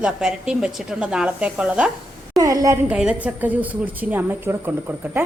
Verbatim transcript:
ഇതാ പുരട്ടിയും വെച്ചിട്ടുണ്ട് നാളത്തേക്കുള്ളത്. എല്ലാവരും കൈതച്ചക്ക ജ്യൂസ് കുടിച്ച് ഇനി അമ്മയ്ക്കൂടെ കൊണ്ടു കൊടുക്കട്ടെ.